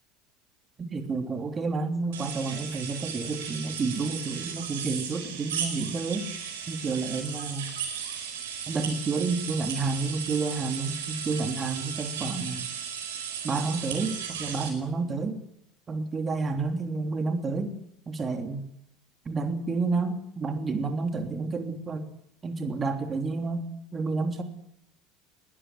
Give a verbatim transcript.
Thì cũng cũng ok mà. Nhưng mà quan trọng là em phải viết theo kế hoạch nó chỉnh chu một chút, nó cụ thể một chút trên giấy tờ ấy. Như kiểu là em à, em đặt mục tiêu đi, mục tiêu ngắn hạn đi, mục tiêu dài hạn đi. Mục tiêu ngắn hạn thì tầm khoảng ba năm tới hoặc là ba đến năm năm tới, còn mục tiêu dài hạn hơn thì mười năm tới. Em sẽ đặt mục tiêu như nào, bạn đến năm năm tới thì em cần mục- em sẽ muốn đạt được cái gì mà, rồi mười năm sau